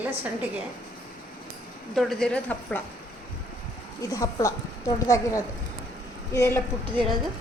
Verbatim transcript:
ಎಲ್ಲ ಸಂಡಿಗೆ ದೊಡ್ಡದಿರೋದು ಹಪ್ಪಳ, ಇದು ಹಪ್ಪಳ ದೊಡ್ಡದಾಗಿರೋದು, ಇದೆಲ್ಲ ಪುಟ್ಟದಿರೋದು